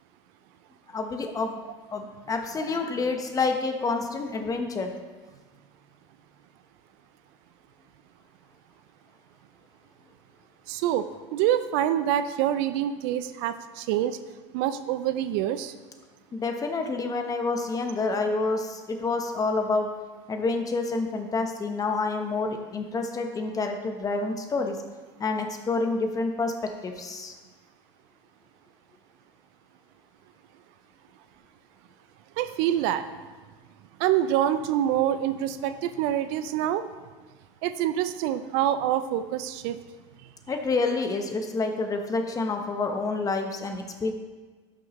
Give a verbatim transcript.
Obli- ob- ob- Absolutely, it's like a constant adventure. So, do you find that your reading tastes have changed much over the years? Definitely, when I was younger, I was it was all about adventures and fantasy. Now I am more interested in character-driven stories and exploring different perspectives. I feel that. I'm drawn to more introspective narratives now. It's interesting how our focus shifts. It really is. It's like a reflection of our own lives and experiences.